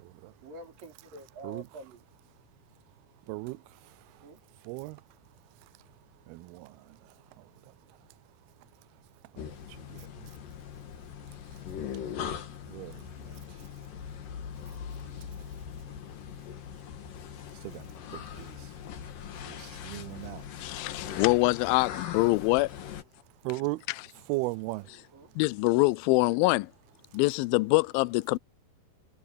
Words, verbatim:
Whoever can get it, uh, Baruch. Baruch hmm? four and one. Hold up. I'll let you get it. Good. Still got to pick these. What was it? Baruch what? Baruch four and one. This Baruch four and one. This is the book of the